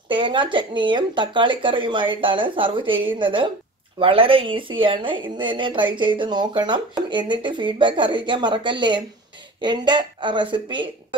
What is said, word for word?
തേങ്ങാ ചട്നിയും തക്കാളിക്കറിയുമായിട്ടാണ് സർവ് ചെയ്യുന്നത്. വളരെ ഈസിയാണ്. ഇന്ന് തന്നെ ട്രൈ ചെയ്ത് നോക്കണം. എന്നിട്ട് ഫീഡ്ബാക്ക് അറിയിക്കാൻ മറക്കല്ലേ. എൻ്റെ റെസിപ്പി